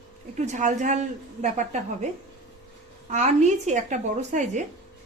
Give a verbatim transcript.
একটু ঝাল ঝাল ব্যাপারটা হবে। আর নিয়েছি একটা বড় সাইজে